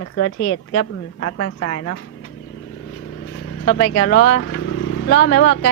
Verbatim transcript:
มะเขือเทศกับผักต่างๆเนาะต่อไปก็รอรอไหมว่า